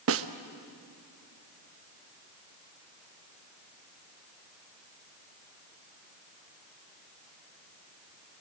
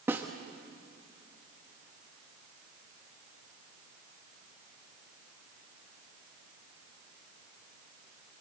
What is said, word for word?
(no speech)